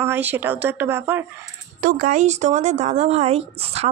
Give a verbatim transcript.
হয় সেটাও তো একটা ব্যাপার। তো গাইস তোমাদের দাদা ভাই